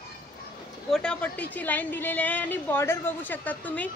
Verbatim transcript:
गोटापट्टीची line दिलेली आहे आणि बॉर्डर बघू शकतात तुम्ही.